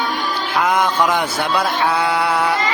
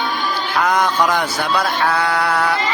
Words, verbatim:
حا قرأ زبر حا